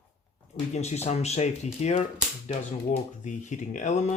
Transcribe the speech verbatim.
We can see some safety here. It doesn't work the heating element.